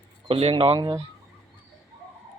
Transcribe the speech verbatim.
คนเลี้ยงน้องใช่ไหม